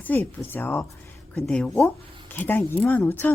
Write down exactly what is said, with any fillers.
예쁘죠? 근데 요거 개당 이만 오천 원